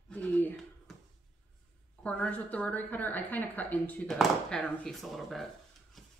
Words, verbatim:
the corners with the rotary cutter, I kind of cut into the pattern piece a little bit.